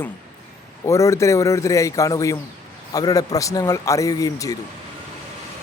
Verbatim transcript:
ഓരോരുത്തരെ ഓരോരുത്തരെയായി കാണുകയും അവരുടെ പ്രശ്നങ്ങൾ അറിയുകയും ചെയ്തു.